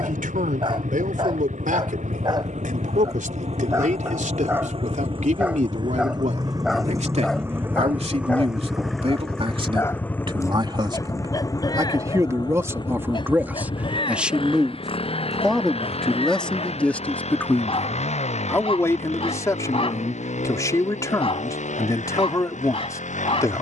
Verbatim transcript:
He turned a baleful look back at me, and purposely delayed his steps without giving me the right of way. The next day, I received news of a fatal accident to my husband. I could hear the rustle of her dress as she moved, probably to lessen the distance between them. I will wait in the reception room till she returns and then tell her at once that